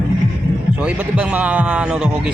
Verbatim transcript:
So iba't ibang mga ano to, hugis